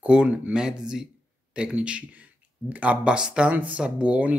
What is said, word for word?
con mezzi tecnici abbastanza buoni